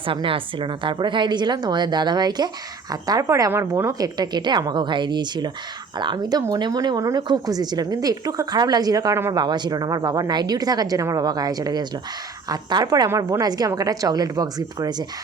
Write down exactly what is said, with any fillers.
সামনে আসছিল না। তারপরে খাইয়ে দিয়েছিলাম তোমাদের দাদাভাইকে, আর তারপরে আমার বোনও কেকটা কেটে আমাকেও খাইয়ে দিয়েছিল। আর আমি তো মনে মনে মনে মনে খুব খুশি ছিলাম, কিন্তু একটু খারাপ লাগছিলো কারণ আমার বাবা ছিল না। আমার বাবার নাইট ডিউটি থাকার জন্য আমার বাবা গায়ে চলে গেছিলো। আর তারপরে আমার বোন আজকে আমাকে একটা চকলেট বক্স গিফট করেছে।